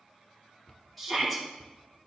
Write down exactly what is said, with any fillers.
Shit!